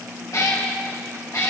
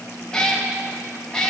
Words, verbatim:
(no speech)